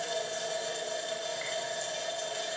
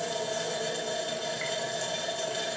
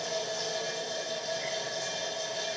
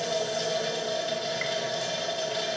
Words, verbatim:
(no speech)